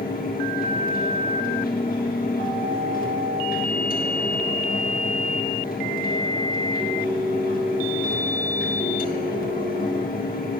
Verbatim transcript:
(no speech)